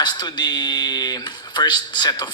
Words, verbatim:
As to the first set of